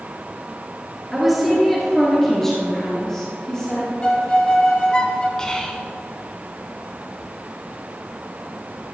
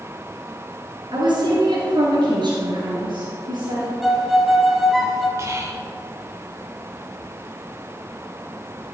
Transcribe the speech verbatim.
I was saving it for vacation, Carlos, he said. Okay.